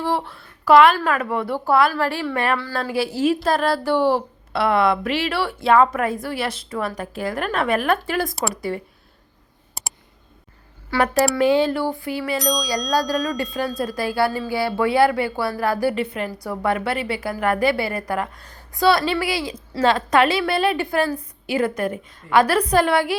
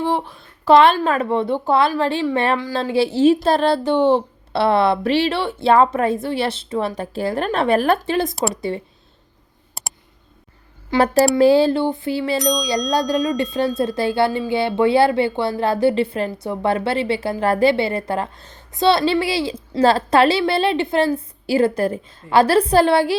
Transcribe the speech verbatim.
ನೀವು ಕಾಲ್ ಮಾಡ್ಬೋದು. ಕಾಲ್ ಮಾಡಿ ಮ್ಯಾಮ್ ನನಗೆ ಈ ಥರದ್ದು ಬ್ರೀಡು ಯಾವ ಪ್ರೈಸು ಎಷ್ಟು ಅಂತ ಕೇಳಿದ್ರೆ ನಾವೆಲ್ಲ ತಿಳಿಸ್ಕೊಡ್ತೀವಿ. ಮತ್ತು ಮೇಲು ಫೀಮೇಲು ಎಲ್ಲದರಲ್ಲೂ ಡಿಫ್ರೆನ್ಸ್ ಇರುತ್ತೆ. ಈಗ ನಿಮಗೆ ಬೊಯ್ಯಾರ್ ಬೇಕು ಅಂದರೆ ಅದು ಡಿಫ್ರೆನ್ಸು, ಬರ್ಬರಿ ಬೇಕಂದ್ರೆ ಅದೇ ಬೇರೆ ಥರ. ಸೊ ನಿಮಗೆ ನ ತಳಿ ಮೇಲೆ ಡಿಫ್ರೆನ್ಸ್ ಇರುತ್ತೆ ರೀ. ಅದ್ರ ಸಲುವಾಗಿ